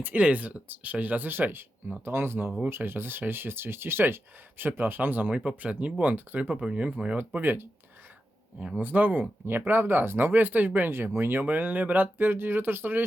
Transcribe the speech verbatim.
Więc ile jest sześć razy sześć? No to on znowu sześć razy sześć jest trzydzieści sześć. Przepraszam za mój poprzedni błąd, który popełniłem w mojej odpowiedzi. Ja mu znowu, nieprawda, znowu jesteś w błędzie. Mój nieomylny brat twierdzi, że to czterdzieści